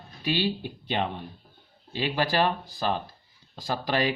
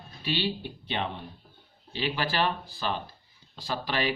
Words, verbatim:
ती इक्यावन, एक बचा सात, सत्रह एक